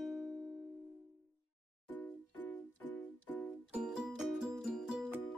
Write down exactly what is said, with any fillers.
(no speech)